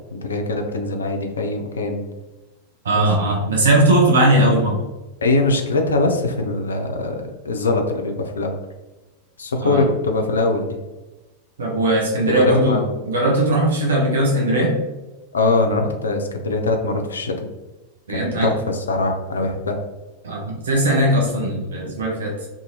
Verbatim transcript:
انت كده كده بتنزل عادي في اي مكان. بس اه اه، بس هي الرطوبة بتبقى عالية قوي برضه. هي مشكلتها بس في ال- الزلط اللي بيبقى في الاول، الصخور اللي اه. بتبقى في الاول دي. طب واسكندرية بتبقى برضو، رخمة. جربت تروح في الشتاء قبل كده اسكندرية؟ اه انا رحت اسكندرية تلات مرات في الشتاء، كانت بجد؟ اه. تحفة الصراحة، انا بحبها. آه، كنت لسه هناك اصلا الاسبوع اللي فات.